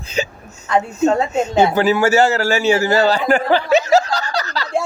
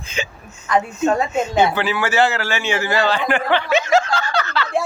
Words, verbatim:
அது சொல்ல தெரியல. இப்ப நிம்மதியாகறல நீ எதுவுமே வேணாம்.